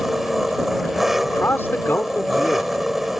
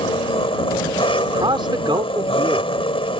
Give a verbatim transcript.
Across the Gulf of Meaux.